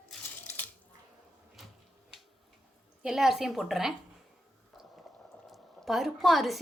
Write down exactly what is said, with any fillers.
எல்லா அரிசியும் போட்டுறேன். பருப்பும் அரிசி